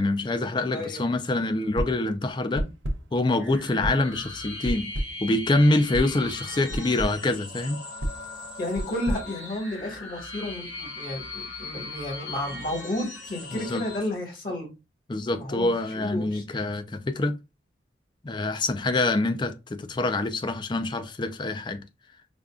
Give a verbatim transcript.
انا مش عايز احرق لك، بس هو ايوه. مثلا الراجل اللي انتحر ده هو موجود في العالم بشخصيتين، وبيكمل فيوصل للشخصية الكبيرة وهكذا، فاهم؟ يعني كل يعني هو من الاخر مصيره م- يعني يعني مع موجود، يعني كده كده ده بالظبط. اللي هيحصل له. ما بالظبط، هو هو مفيش يعني ك... ريديمشن. كفكرة، آه، احسن حاجة ان انت ت- تتفرج عليه بصراحة، عشان انا مش عارف افيدك في اي حاجة.